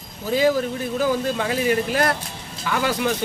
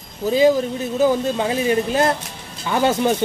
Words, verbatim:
ஒரே ஒரு வீடு கூட வந்து மகளிர் எடுக்கல. ஆபாசமாக